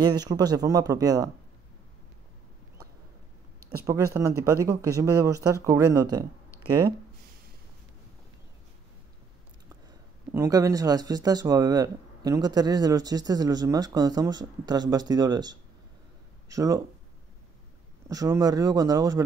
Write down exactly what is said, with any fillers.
Pide disculpas de forma apropiada. Spock es tan antipático que siempre debo estar cubriéndote. ¿Qué? Nunca vienes a las fiestas o a beber. Y nunca te ríes de los chistes de los demás cuando estamos tras bastidores. Solo... Solo me río cuando algo es verdad.